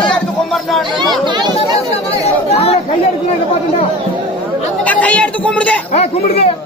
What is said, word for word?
கையெடுத்து கும்பிடுது கும்பிடுது